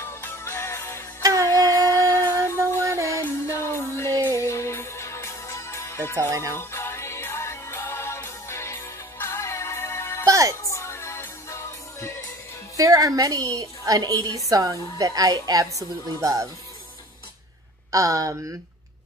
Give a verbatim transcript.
I am the one and only. That's all I know. But there are many an eighties song that I absolutely love. Um,